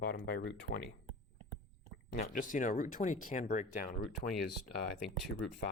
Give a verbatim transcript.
bottom by root twenty. Now, just so you know, root twenty can break down. Root twenty is, uh, I think, two root five.